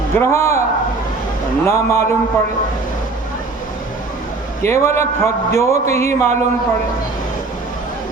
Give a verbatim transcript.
ग्रह न मालूम पड़े, केवल खद्योत ही मालूम पड़े।